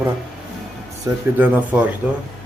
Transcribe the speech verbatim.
Це піде на фарш, так? Да?